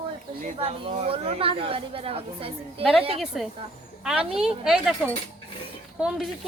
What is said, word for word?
বেড়াতে গেছে। আমি এই দেখো হোম ভিজিট